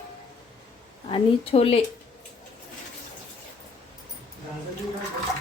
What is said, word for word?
आणि छोले